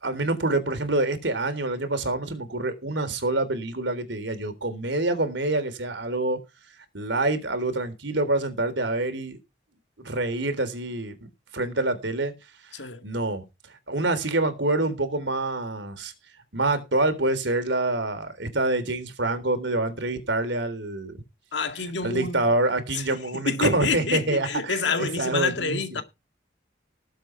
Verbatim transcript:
al menos por, por ejemplo, de este año, el año pasado, no se me ocurre una sola película que te diga yo, comedia, comedia, que sea algo light, algo tranquilo para sentarte a ver y reírte así frente a la tele. Sí. No. Una así que me acuerdo un poco más, más actual puede ser la, esta de James Franco, donde le va a entrevistarle al, a Kim Jong-un. Al dictador, a Kim Jong-un en Corea. Esa es buenísima la entrevista.